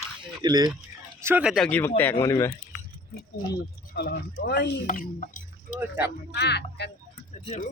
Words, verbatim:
อีหลีช่วยกระเจ้ากินบักแตกมันนี่ไหมโอ้ยจับมากัน